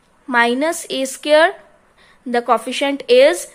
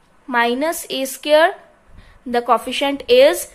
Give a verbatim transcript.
minus a square. The coefficient is